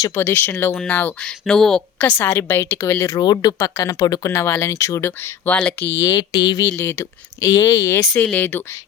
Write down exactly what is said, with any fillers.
Rich పొజిషన్లో ఉన్నావు, నువ్వు ఒక్కసారి బయటికి వెళ్ళి రోడ్డు పక్కన పడుకున్న వాళ్ళని చూడు. వాళ్ళకి ఏ టీవీ లేదు, ఏ ఏసీ లేదు,